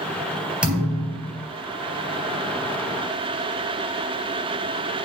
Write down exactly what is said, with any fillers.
(no speech)